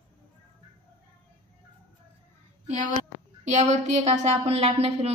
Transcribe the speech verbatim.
यावर यावरती एक असा आपण लाटणं फिरवून